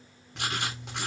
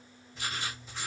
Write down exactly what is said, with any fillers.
(no speech)